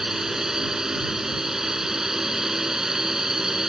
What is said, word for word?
(no speech)